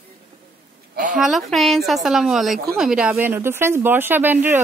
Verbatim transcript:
Hello friends, assalamu alaikum. আমি Rabeya Nutu. Friends, বর্ষা ব্র্যান্ডের